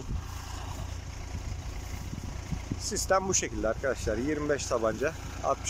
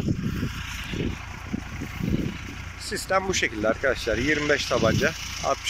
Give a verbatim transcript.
Sistem bu şekilde arkadaşlar. yirmi beş tabanca, altmış